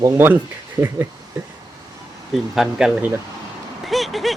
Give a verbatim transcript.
วงมน ปิ่งพันกันเลยเนาะ